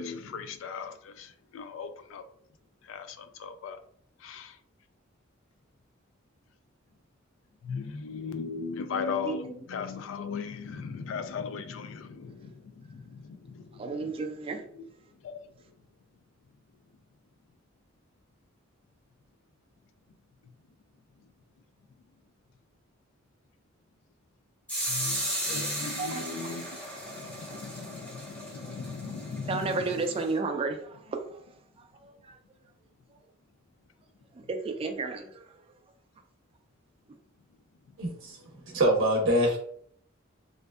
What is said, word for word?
Just freestyle, just, you know, open up, have something to talk about. Invite all Pastor Holloway and Pastor Holloway Junior Holloway Junior Don't ever do this when you're hungry. If you can hear me. What's up about that?